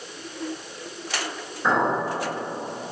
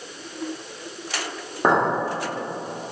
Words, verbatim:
(no speech)